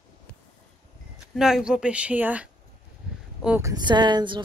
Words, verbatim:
no rubbish here or concerns.